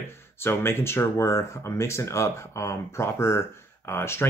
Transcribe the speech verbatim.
So making sure we're mixing up um, proper uh, strength